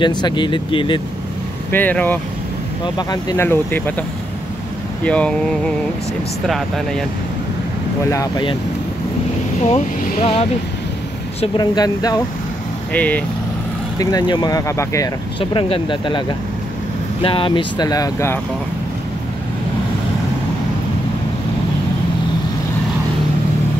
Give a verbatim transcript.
dyan sa gilid-gilid. Pero oh, bakante na lote pa to. Yung S M Strata na yan, wala pa yan. Oh, grabe, sobrang ganda. Oh, eh tingnan nyo mga kabakero, sobrang ganda talaga. Na-miss talaga ako.